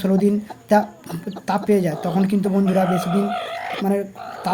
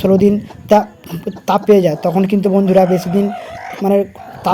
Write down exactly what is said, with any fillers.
ষোলো দিন তা তাপ পেয়ে যায়, তখন কিন্তু বন্ধুরা বেশি দিন মানে